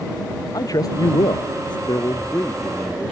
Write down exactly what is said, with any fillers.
I trust you will. There will be